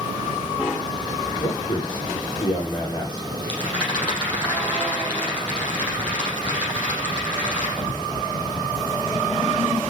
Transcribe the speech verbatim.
What's the young man now?